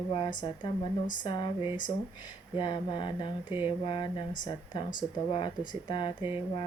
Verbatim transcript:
วาสัทธมนุสสาเวสุยามานังเทวานังสัทธังสุตวาตุสิตาเทวา